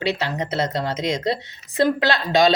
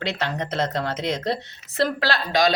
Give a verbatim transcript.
இப்படி தங்கத்தில் இருக்க மாதிரி இருக்குது. சிம்பிளாக டாலர்